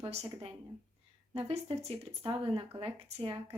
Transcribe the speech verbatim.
повсякденним. На виставці представлена колекція